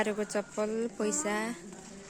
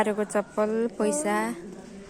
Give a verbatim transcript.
अरूको चप्पल पैसा